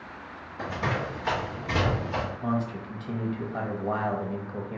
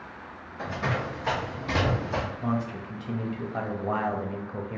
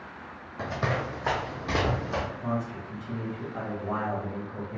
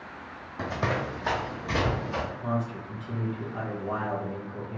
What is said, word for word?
Monster continued to utter wild and incoherent